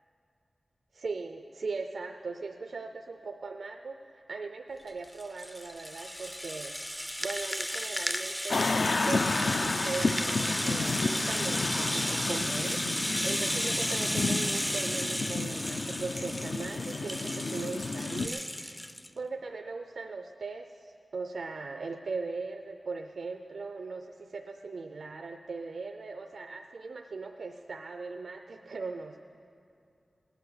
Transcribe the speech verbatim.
Sí, sí, exacto. Sí he escuchado que es un poco amargo. A mí me encantaría probarlo, la verdad, porque, bueno, a mí generalmente los dulces me, me gustan mucho eh, comer. Entonces yo creo que no tengo ningún, pro- ningún problema. Que porque es amargo, pienso que sí me gustaría. Porque también me gustan los tés, o sea, el té verde, por ejemplo, no sé si sepa similar al té verde, o sea, así me imagino que sabe el mate, pero no.